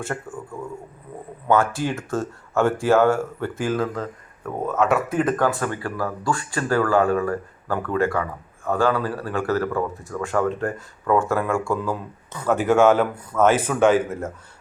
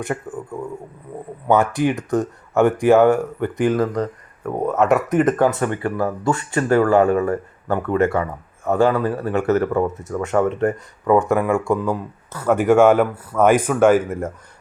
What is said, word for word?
പക്ഷെ മാറ്റിയെടുത്ത് ആ വ്യക്തി ആ വ്യക്തിയിൽ നിന്ന് അടർത്തിയെടുക്കാൻ ശ്രമിക്കുന്ന ദുഷ്ചിന്തയുള്ള ആളുകളെ നമുക്കിവിടെ കാണാം. അതാണ് നിങ്ങൾക്കെതിരെ പ്രവർത്തിച്ചത്. പക്ഷെ അവരുടെ പ്രവർത്തനങ്ങൾക്കൊന്നും അധികകാലം ആയുസ്സുണ്ടായിരുന്നില്ല.